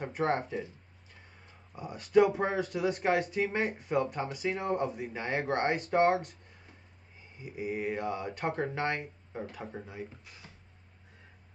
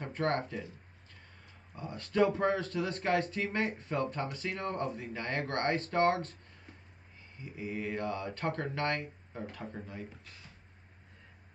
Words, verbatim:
have drafted. Uh, still prayers to this guy's teammate, Philip Tomasino of the Niagara Ice Dogs. He, uh, Tucker Knight, or Tucker Knight,